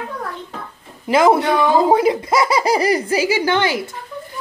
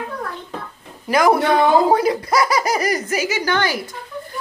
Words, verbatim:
No, no. We're going to bed. Say good night.